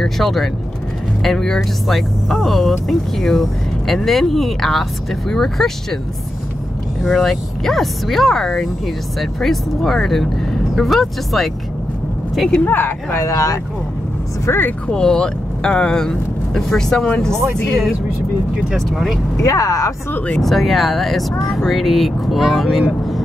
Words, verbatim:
your children. And we were just like, oh, thank you. And then he asked if we were Christians. And we were like, yes, we are. And he just said, praise the Lord. And we were both just like taken back yeah, by that. Very cool. It's very cool. Um, and for someone to the whole see, idea is we should be a good testimony. Yeah, absolutely. So yeah, that is pretty cool. I mean,